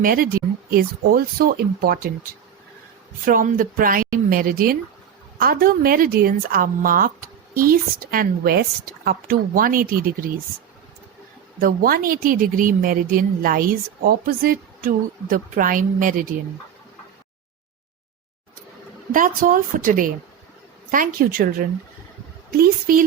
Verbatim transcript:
meridian is also important. From the prime meridian, other meridians are marked east and west up to one hundred eighty degrees. The one hundred eighty degree meridian lies opposite to the prime meridian. That's all for today. Thank you, children. Please feel